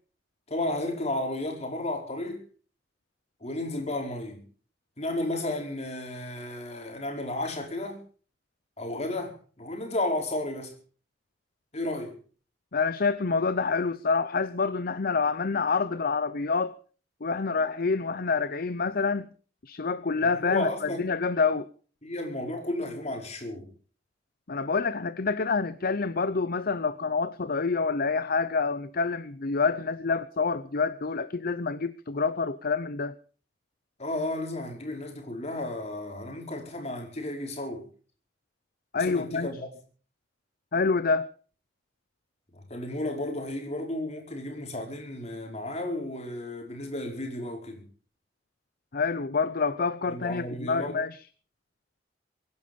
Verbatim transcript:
طبعا هنركن عربياتنا بره على الطريق وننزل بقى الميه. نعمل مثلا آه، نعمل عشاء كده او غدا وننزل على العصاري مثلا. ايه رايك؟ انا شايف الموضوع ده حلو الصراحه، وحاسس برضو ان احنا لو عملنا عرض بالعربيات واحنا رايحين واحنا راجعين مثلا، الشباب كلها فاهم هو هتبقى الدنيا اصلا جامده قوي. هي الموضوع كله هيقوم على الشو. ما انا بقول لك احنا كده كده هنتكلم برضو، مثلا لو قنوات فضائيه ولا اي حاجه، او نتكلم فيديوهات الناس اللي هي بتصور فيديوهات دول، اكيد لازم هنجيب فوتوغرافر والكلام من ده. اه اه لازم هنجيب الناس دي كلها. انا ممكن اتفق مع انتيكا يجي يصور، بس انا ايوه انتيكا مش ماشي، عارف. حلو ده. هكلمه لك برضه هيجي برضه، وممكن يجيب مساعدين معاه، وبالنسبه للفيديو بقى وكده. حلو برضو، لو في افكار تانية في دماغك المعربيات ماشي.